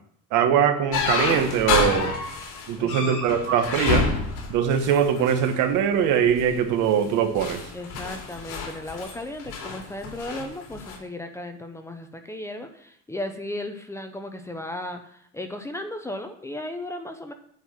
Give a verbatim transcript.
agua con caliente o incluso en temperatura fría. Entonces encima tú pones el carnero y ahí es que tú lo, tú lo pones. Exactamente, en el agua caliente, como está dentro del horno, pues se seguirá calentando más hasta que hierva. Y así el flan como que se va eh, cocinando solo y ahí dura más o menos